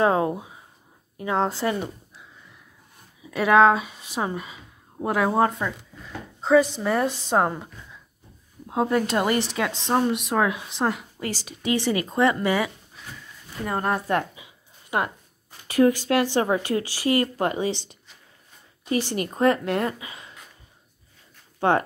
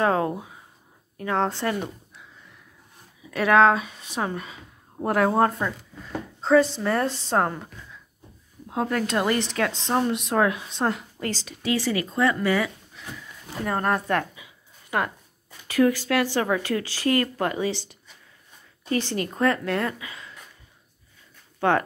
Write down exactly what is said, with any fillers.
So, you know, I'll send it out some what I want for Christmas. Um, I'm hoping to at least get some sort of, some, at least decent equipment. You know, not that, not too expensive or too cheap, but at least decent equipment. But